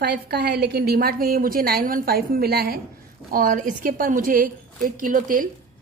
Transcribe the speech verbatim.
Five का है, लेकिन डीमार्ट में ये मुझे नाइन वन फाइव में मिला है। और इसके ऊपर मुझे एक एक किलो तेल